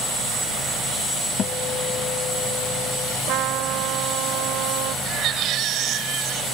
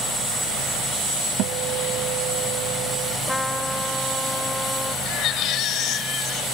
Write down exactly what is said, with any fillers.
(no speech)